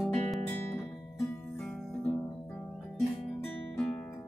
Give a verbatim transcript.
(no speech)